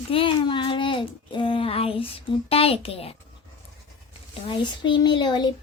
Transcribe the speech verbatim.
ഇത് നമ്മൾ ice മുട്ടായൊക്കെയാണ്. Ice cream lowly